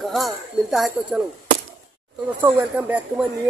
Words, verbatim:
कहाँ मिलता है तो चलो। तो दोस्तों welcome back to my new